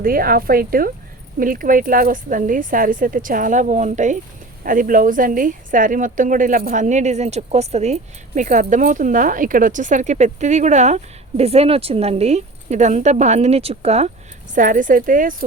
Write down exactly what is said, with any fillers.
ఇది off white milk white లాగా వస్తుందండి. శారీస్ అయితే చాలా బాగుంటాయి. అది బ్లౌజ్ అండి. శారీ మొత్తం కూడా ఇలా బాన్నీ డిజైన్ చుక్క వస్తుంది. మీకు అర్థమవుతుందా? ఇక్కడ వచ్చేసరికి ప్రతిదీ కూడా డిజైన్ వచ్చిందండి. ఇదంతా బాందిని చుక్క. శారీస్ అయితే